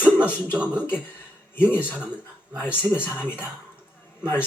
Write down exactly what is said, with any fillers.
천만 순종하면 이렇게 영의 사람은 말씀의 사람이다. 말